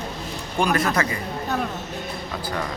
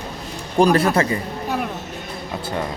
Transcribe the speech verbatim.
কোন দেশে থাকে? কানাডা। আচ্ছা,